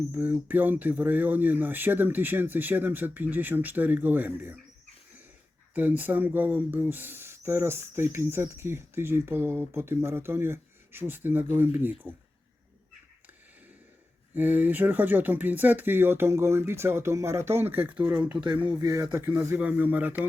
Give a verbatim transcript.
Był piąty w rejonie na siedem tysięcy siedemset pięćdziesiąt cztery gołębie. Ten sam gołąb był teraz z tej pięćsetki, tydzień po, po tym maratonie, szósty na gołębniku. Jeżeli chodzi o tą pięćsetkę i o tą gołębicę, o tą maratonkę, którą tutaj mówię, ja tak nazywam ją maratonem,